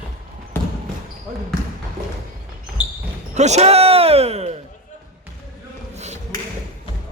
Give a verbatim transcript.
그렇지!